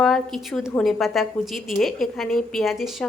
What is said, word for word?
আর কিছু ধনেপাতা কুচি দিয়ে এখানে পেঁয়াজের সঙ্গে